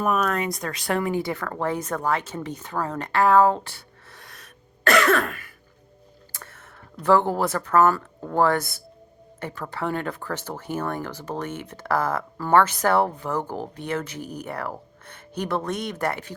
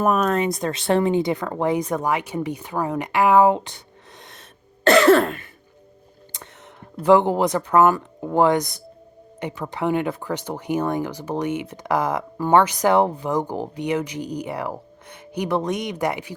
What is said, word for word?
lines. There's so many different ways the light can be thrown out. Vogel was a prom was a proponent of crystal healing. It was believed. Uh, Marcel Vogel, V O G E L. He believed that if you